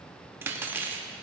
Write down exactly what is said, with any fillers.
(no speech)